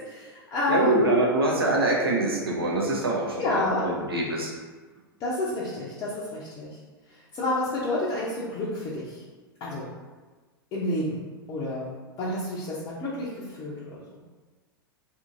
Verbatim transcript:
Ja gut, Ähm aber du hast ja eine Erkenntnis gewonnen. Das ist doch auch schon mal Ja, positives. das ist richtig, das ist richtig. Sag mal, was bedeutet eigentlich so Glück für dich? Also, im Leben oder wann hast du dich das Mal glücklich gefühlt oder so?